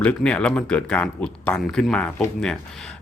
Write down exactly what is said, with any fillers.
ลึกเนี่ยแล้วมันเกิดการอุดตันขึ้นมาปุ๊บเนี่ย